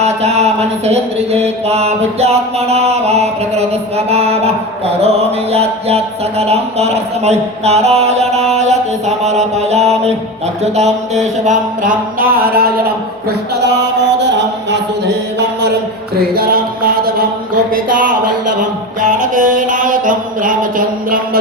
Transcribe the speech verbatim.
मनिसेन्द्रिये त्वा बुद्ध्यात्मना वा प्रकृतिस्वभाव करोमि यद्यत् सकलं परस्मै नारायणायति समर्पयामि अच्युतं केशवं रामनारायणं कृष्णदामोदरं वासुदेवं हरिं श्रीधरं माधवं गोपिकावल्लभं जानकीनायकं रामचन्द्रं